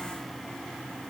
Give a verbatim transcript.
(no speech)